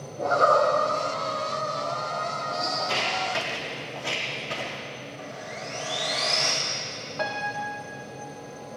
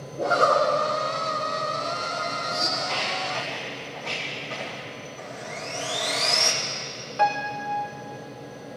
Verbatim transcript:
(no speech)